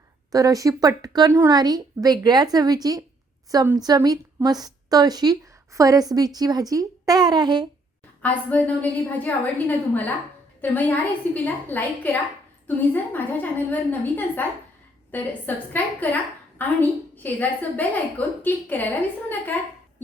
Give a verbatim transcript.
तर अशी पटकन होणारी वेगळ्या चवीची चमचमीत मस्त अशी फरसबीची भाजी तयार आहे. आज बनवलेली भाजी आवडली ना तुम्हाला? तर मग या रेसिपीला लाईक करा. तुम्ही जर माझ्या चॅनलवर नवीन असाल तर सबस्क्राईब करा आणि शेजारचं बेल आयकॉन क्लिक करायला विसरू नका.